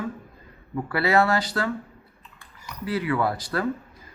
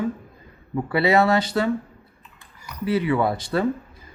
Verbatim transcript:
Bu kaleyi yanaştım. Bir yuva açtım.